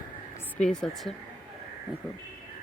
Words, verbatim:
Space আছে দেখো।